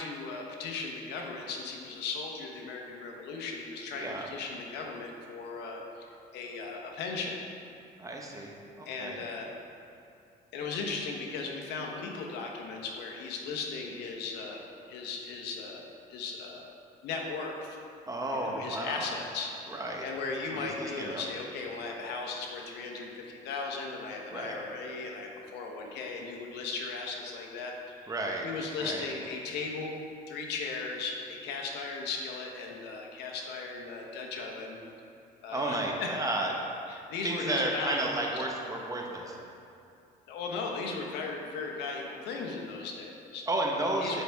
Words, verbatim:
to uh, petition the government, since he was a soldier of the American Revolution. He was trying yeah. to petition the government for uh, a, uh, a pension. I see. Okay. And, uh, and it was interesting because we found legal documents where he's listing his uh, his his uh, his uh, net worth, oh, you know, his wow. assets, right? And where you might you know, say, okay, well, I have a house that's worth three hundred fifty thousand, and I have an right. I R A, and I have a four oh one K, and you would list your assets like that. Right. He was listing right. a table, three chairs, a cast iron skillet, and a cast iron uh, Dutch oven. Uh, oh my God! These things that are kind of like worth worthless. Well, no, these were very, very valuable things in those days. Oh, and those.